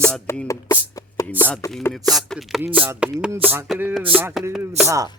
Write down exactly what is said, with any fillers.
ধিনাধীন ধিনাধীন তাক ধিনাধীন ধাকড়ের নাকড়ের ধা।